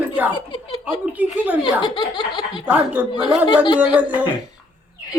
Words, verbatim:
Ama kiki var ya. Takip böyle de diye de.